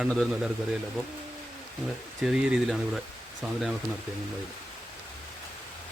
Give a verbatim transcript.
കാണുന്നത് വരുന്ന എല്ലാവർക്കും അറിയില്ല. അപ്പം ചെറിയ രീതിയിലാണ് ഇവിടെ സാധനമൊക്കെ നടത്തിയത്.